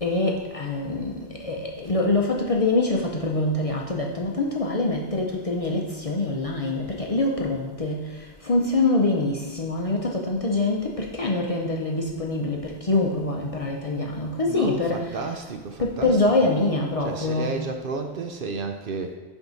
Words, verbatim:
e eh, l'ho, l'ho fatto per degli amici, l'ho fatto per volontariato, ho detto ma tanto vale mettere tutte le mie lezioni online, perché le ho pronte, funzionano benissimo, hanno aiutato tanta gente, perché non renderle disponibili per chiunque vuole imparare italiano? Così, no, per, fantastico, fantastico. Per, per gioia mia proprio. Cioè, se le hai già pronte sei anche